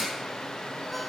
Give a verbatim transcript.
(no speech)